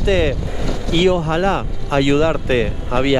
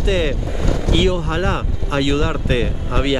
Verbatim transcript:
y ojalá ayudarte a viajar.